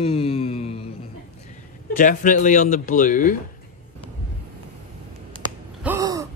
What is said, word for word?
Hmm. Definitely on the blue.